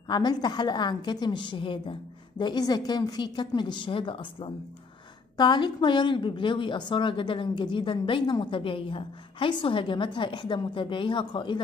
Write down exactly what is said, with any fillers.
عملت حلقة عن كاتم الشهادة، ده إذا كان في كتم للشهادة أصلا. تعليق ميار الببلاوي أثار جدلا جديدا بين متابعيها، حيث هاجمتها إحدى متابعيها قائلة